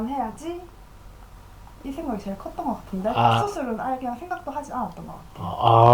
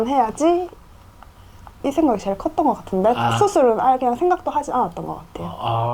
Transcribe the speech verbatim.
해야지 이 생각이 제일 컸던 것 같은데 아. 수술은 알 그냥 생각도 하지 않았던 것 같아요. 아.